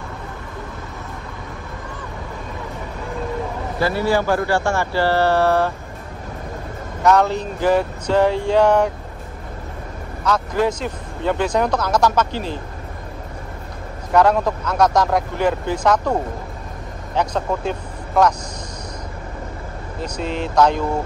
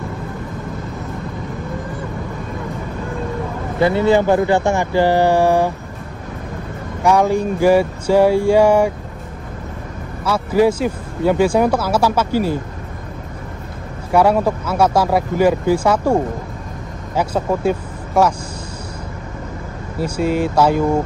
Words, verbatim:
Dan ini yang baru datang ada Kalinggajaya agresif, yang biasanya untuk angkatan pagi nih. Sekarang untuk angkatan reguler B satu eksekutif kelas, ngisi Tayu